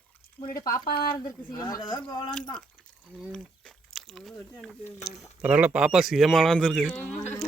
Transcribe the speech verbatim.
முன்னாடி பாப்பாவாக இருந்திருக்கு சிஎம் போகலான்ட்டான். பரவாயில்ல, பாப்பா சிஎம்மாலாம் இருந்திருக்கு.